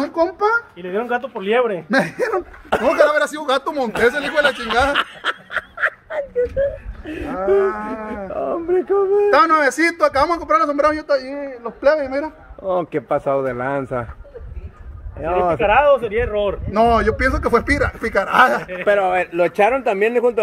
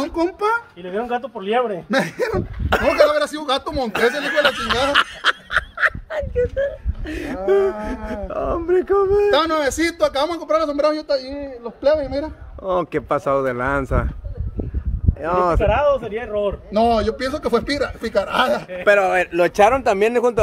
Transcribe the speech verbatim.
compa? Y le dieron gato por liebre. Me dieron. ¿Cómo que haber sido gato montés el hijo de la chingada? Ah, hombre, ¿cómo? Está nuevecito, acabamos de comprar los sombreros y los plebes, mira. Oh, qué pasado de lanza. ¿Sería picarado o sería error? No, yo pienso que fue picarada. Pero eh, lo echaron también junto